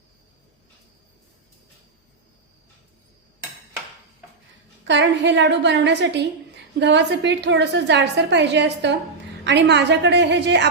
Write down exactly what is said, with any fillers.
कारण हे लाडू बनवण्यासाठी गव्हाचं पीठ थोडंसं जाडसर पाहिजे असतं आणि माझ्याकडे हे जे